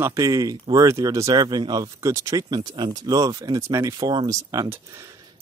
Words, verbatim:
not be worthy or deserving of good treatment and love in its many forms and